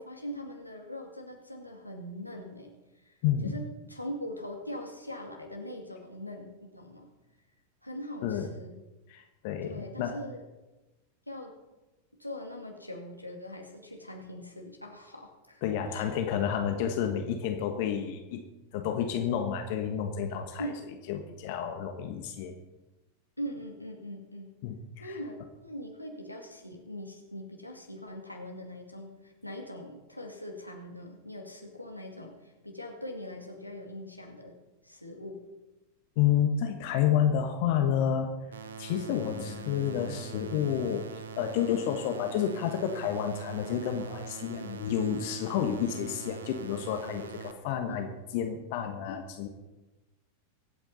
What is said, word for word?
发现它们的肉真的真的很嫩哎，就嗯，是从骨头掉下来的那种嫩，你懂吗？很好是，吃。对，对，但那是要做了那么久，我觉得还是去餐厅吃比较好。对呀，餐厅可能他们就是每一天都会一都都会去弄嘛，就会弄这道菜，所以就比较容易一些。嗯嗯嗯嗯嗯。嗯，那那你会比较喜你你比较喜欢台湾的哪一种哪一种特色餐呢？你有吃过哪一种比较对你来说比较有印象的食物？嗯，在台湾的话呢，其实我吃的食物，呃，就就说说吧，就是它这个台湾餐呢，其实跟马来西亚有时候有一些像，就比如说它有这个饭啊，有煎蛋啊之